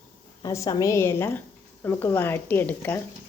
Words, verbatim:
ആ സമയം ഇല നമുക്ക് വാട്ടിയെടുക്കാം.